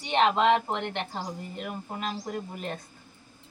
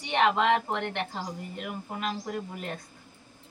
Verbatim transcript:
আবার পরে দেখা হবে, এরকম প্রণাম করে বলে আসতো।